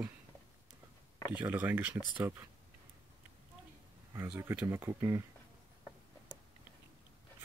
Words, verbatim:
die ich alle reingeschnitzt habe. Also ihr könnt ja mal gucken.